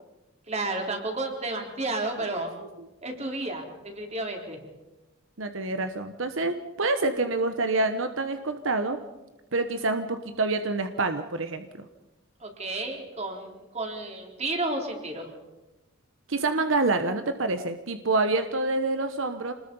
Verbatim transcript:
Claro, tampoco demasiado, pero es tu día, definitivamente. No tenés razón. Entonces, puede ser que me gustaría no tan escotado, pero quizás un poquito abierto en la espalda, por ejemplo. Ok, con, con tiros o sin tiros. Quizás mangas largas, ¿no te parece? Tipo abierto desde los hombros